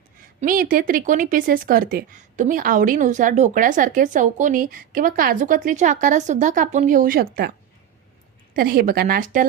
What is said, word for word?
मी इथे त्रिकोणी पीसेस करते. तुम्ही आवडीनुसार ढोकळ्यासारखे चौकोनी किंवा काजू कतलीच्या आकारात सुद्धा कापून घेऊ शकता. तर हे बघा नाश्त्याला